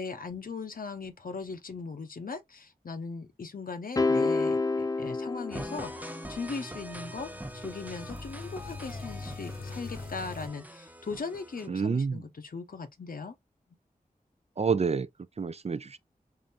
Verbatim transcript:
예 안 좋은 상황이 벌어질진 모르지만 나는 이 순간에 내 예 상황에서 즐길 수 있는 거 즐기면서 좀 행복하게 살 수 있 살겠다라는 도전의 기회로 삼으시는 음. 것도 좋을 것 같은데요. 어 네. 그렇게 말씀해 주시